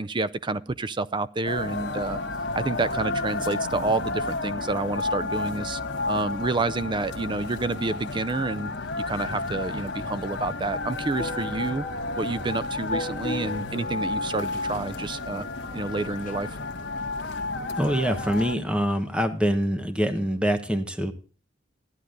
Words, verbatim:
You have to kind of put yourself out there, and uh, I think that kind of translates to all the different things that I want to start doing is um, realizing that, you know, you're going to be a beginner and you kind of have to, you know, be humble about that. I'm curious for you, what you've been up to recently and anything that you've started to try just, uh, you know, later in your life. Oh yeah, for me, um, I've been getting back into